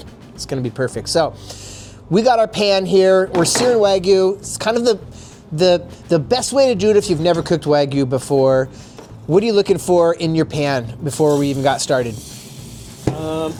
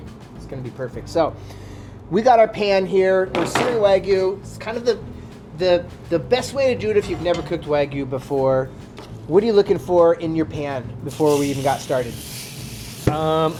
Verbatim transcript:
It's gonna be perfect. So we got our pan here. We're searing Wagyu. It's kind of the, the, the best way to do it if you've never cooked Wagyu before. What are you looking for in your pan before we even got started? Um,